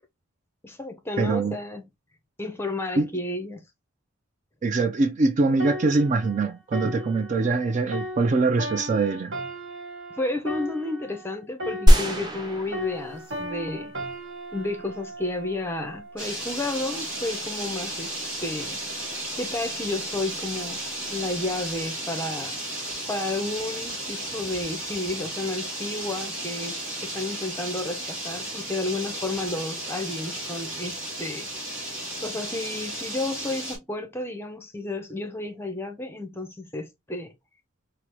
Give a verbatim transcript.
Exacto, ¿no? O Pero, sea, informar y, aquí ella. exacto, ¿y, y tu amiga qué se imaginó cuando te comentó ella, ella, eh, cuál fue la respuesta de ella? Fue, fue bastante interesante porque como que tomó ideas de, de cosas que había por ahí jugado. Fue como más, este, ¿qué tal si yo soy como la llave para, para algún tipo de civilización antigua que, que están intentando rescatar? Porque de alguna forma los aliens son, este, o sea, si, si yo soy esa puerta, digamos, si yo yo soy esa llave, entonces, este